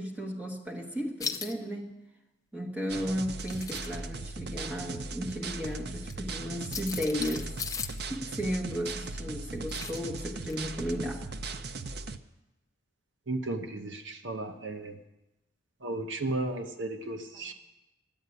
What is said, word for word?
de ter uns gostos parecidos, percebe, né? Então eu pensei, claro, vou te ligar, vou te ligar pra te pedir umas ideias. Se você gostou, você podia me recomendar. Então, Cris, deixa eu te falar. É, a última série que eu assisti